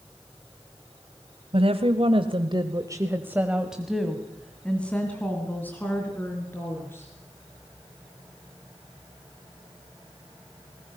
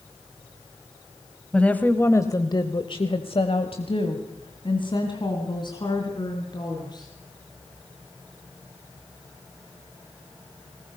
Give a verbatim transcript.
But every one of them did what she had set out to do and sent home those hard-earned dollars.